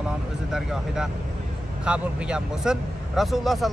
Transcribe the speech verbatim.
Allohning o'zi dargohida qabul qilgan bo'lsin. Rasululloh